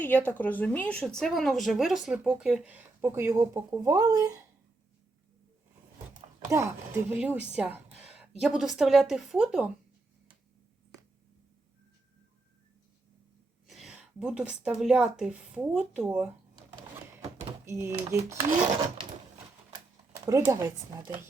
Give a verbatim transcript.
Я так розумію, що це воно вже виросло, поки, поки його пакували. Так, дивлюся. Я буду вставляти фото. Буду вставляти фото, і які продавець надає.